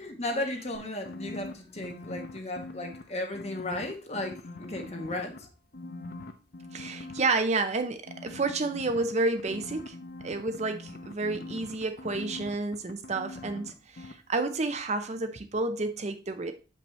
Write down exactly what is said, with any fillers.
Now that you told me that you have to take, like, do you have, like, everything right? Like, okay, congrats. Yeah, yeah, and fortunately it was very basic. It was, like, very easy equations and stuff, and I would say half of the people did take the ri-